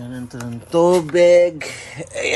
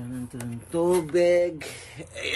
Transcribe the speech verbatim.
Ganito ng tubig. Ayan.